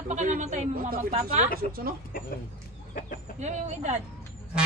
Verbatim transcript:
Baka naman tayo mo magpapa? Yung yung edad.